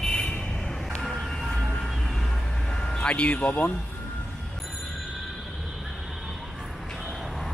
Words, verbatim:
IDB Bhavan.